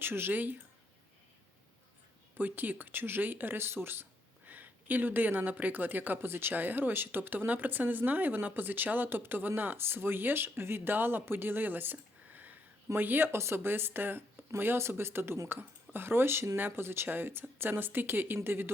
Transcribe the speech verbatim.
чужий потік, чужий ресурс. І людина, наприклад, яка позичає гроші, тобто вона про це не знає, вона позичала, тобто вона своє ж віддала, поділилася. Моє особисте, моя особиста думка. Гроші не позичаються. Це настільки індивідуально.